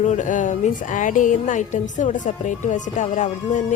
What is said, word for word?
means add ചെയ്യുന്ന items ഇവിടെ separate വെച്ചിട്ട് അവർ അവിടെ നിന്ന് തന്നെ